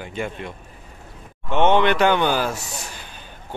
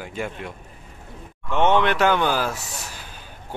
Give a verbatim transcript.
Gap yo'q. Davom etamiz.